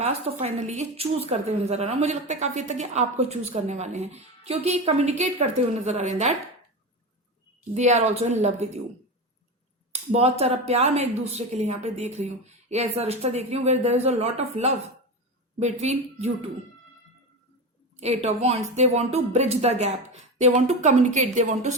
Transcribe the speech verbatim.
Last तो finally ये choose करते हुए नजर आ रहा है। मुझे लगता है काफी हद तक ये आपको चूज करने वाले हैं, क्योंकि कम्युनिकेट करते हुए नजर आ रहे हैं that they are also in love with you. बहुत सारा प्यार मैं एक दूसरे के लिए यहाँ पे देख रही हूँ, ये ऐसा रिश्ता देख रही हूँ where there is a lot of love between you to. Eight of wands, they want to bridge the gap, they want to communicate, they want to